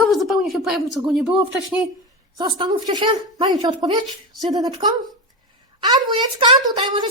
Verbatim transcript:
Nowy zupełnie się pojawił, co go nie było wcześniej. Zastanówcie się, dajcie odpowiedź z jedyneczką. A dwójeczka, tutaj możecie